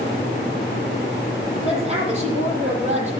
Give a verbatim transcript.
Let's add that she bore her a grudge